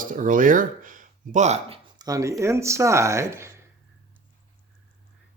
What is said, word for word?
earlier, but on the inside